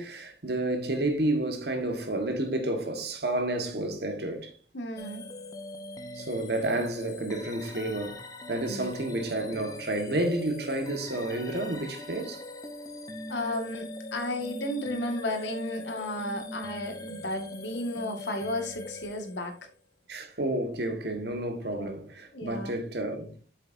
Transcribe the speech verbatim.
The jalebi was kind of a little bit of a sourness was there to it. Hmm. So that adds like a different flavor. That is something which I have not tried. Where did you try this, uh, Indra? Which place? Um, I didn't remember in uh, I that been uh, five or six years back. Oh, okay, okay. No, no problem. But Yeah. it, uh,